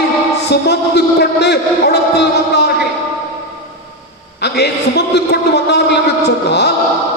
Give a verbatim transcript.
சுமந்து கொண்டு இடத்தில் வந்தார்கள். அங்கே சுமந்து கொண்டு வந்தார்கள் என்று சொன்னால்